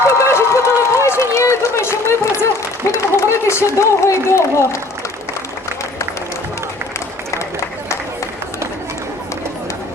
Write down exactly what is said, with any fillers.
Покажуть по телебаченню, я думаю, що ми про це будемо говорити ще довго і довго.